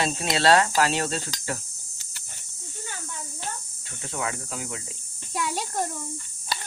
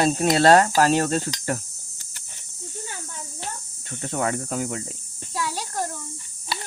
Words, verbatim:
आणखीन याला पाणी वगैरे सुटतं. छोटंसं वाडगं कमी पडलंय.